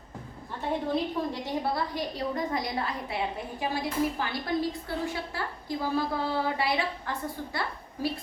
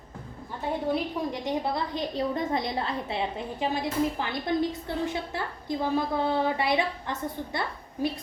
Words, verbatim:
आता हे दोन्ही ठेवून देते. हे बघा हे एवढं झालेलं आहे तयार. तर ह्याच्यामध्ये तुम्ही पाणी पण मिक्स करू शकता किंवा मग डायरेक्ट असं सुद्धा मिक्स